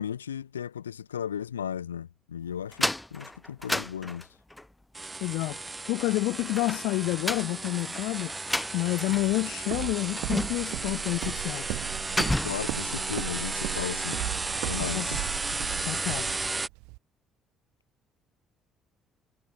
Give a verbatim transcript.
realmente tem acontecido cada vez mais, né? E eu acho que tem coisa boa nisso. Legal. Lucas, eu vou ter que dar uma saída agora, vou estar no mercado, mas amanhã eu te chamo e a gente continua esse papo aí, o que você acha? Claro, com certeza. Tchau, tchau.